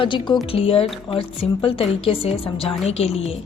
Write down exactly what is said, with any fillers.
logic को clear और simple तरीके से समझाने के लिए